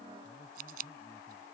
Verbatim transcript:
independent